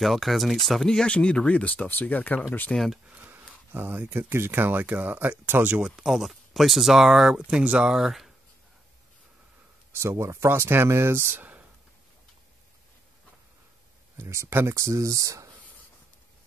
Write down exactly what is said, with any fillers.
got all kinds of neat stuff. And you actually need to read this stuff, so you got to kind of understand. Uh, it gives you kind of like, uh, it tells you what all the places are, what things are. So what a frost ham is. There's appendixes.